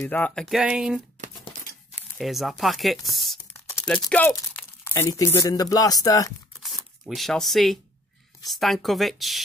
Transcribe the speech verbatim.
Do that again. Here's our packets. Let's go. Anything good in the blaster? We shall see. Stankovic.